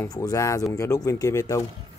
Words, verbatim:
Phụ da dùng cho đúc viên kê bê tông.